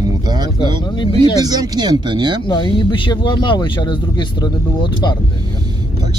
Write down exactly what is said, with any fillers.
No tak, no, tak, no, no niby, niby zamknięte, nie? No i niby się włamałeś, ale z drugiej strony było otwarte, nie?